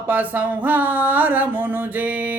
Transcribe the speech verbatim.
పాప సంహారమును జే